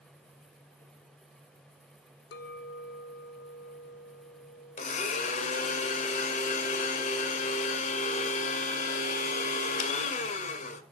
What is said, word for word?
(no speech)